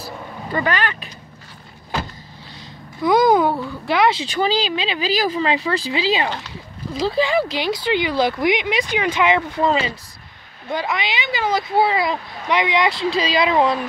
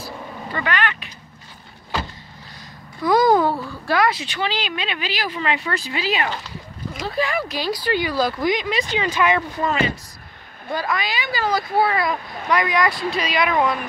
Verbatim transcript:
We're back. Oh gosh, a twenty-eight minute video for my first video. Look at how gangster you look. We missed your entire performance, but I am gonna look forward to my reaction to the other ones.